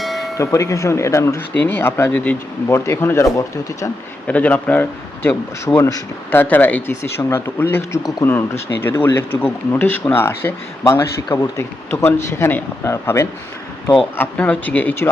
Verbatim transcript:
তো পরীক্ষার সময় এটা নোটিশ দিইনি। আপনারা যদি ভর্তি এখনও যারা ভর্তি হতে চান, এটা যেন আপনার যে সুবর্ণ সুযোগ। তাছাড়া এইচএসসি সংক্রান্ত উল্লেখযোগ্য কোনো নোটিশ নেই। যদি উল্লেখযোগ্য নোটিশ কোনো আসে বাংলাদেশ শিক্ষা বোর্ড থেকে, তখন সেখানে আপনারা পাবেন। তো আপনারা হচ্ছে গিয়ে এই ছিল